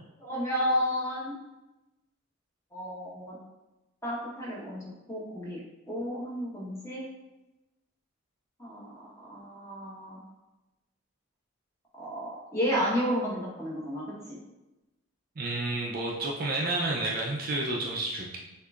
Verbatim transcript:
그러면, 어, 따뜻하게 먹으면 좋고, 고기 있고, 한국 음식, 아, 어, 예, 아니오로만 대답하는 거잖아. 그치? 음, 뭐 조금 애매하면 내가 힌트도 조금씩 줄게.